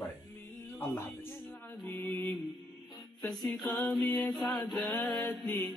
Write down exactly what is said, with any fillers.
আল্লাহ হাফেজ।